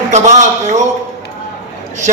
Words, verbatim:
तबाह कयो।